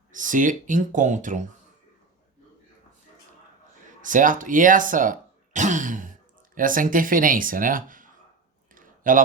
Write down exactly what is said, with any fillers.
se encontram, certo? E essa, essa interferência, né? Ela